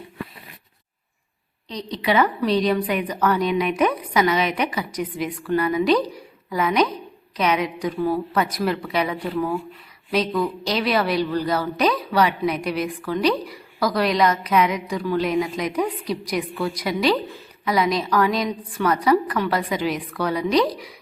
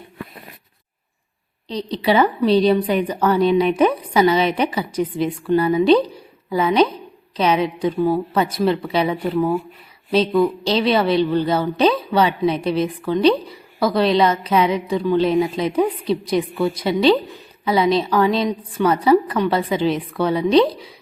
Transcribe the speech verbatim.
ఇక్కడ medium size onion అయితే సన్నగా అయితే కట్ చేసి వేసుకున్నానండి. అలానే క్యారెట్ తురుము, పచ్చిమిరపకాయల తురుము మీకు ఏవి అవైలబుల్గా ఉంటే వాటిని అయితే వేసుకోండి. ఒకవేళ క్యారెట్ తురుము లేనట్లయితే స్కిప్ చేసుకోవచ్చండి. అలానే ఆనియన్స్ మాత్రం కంపల్సరీ వేసుకోవాలండి.